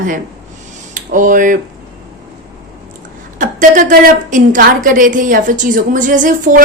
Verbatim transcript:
है। और अब तक अगर आप इनकार कर रहे थे या फिर चीज़ों को मुझे ऐसे फोड़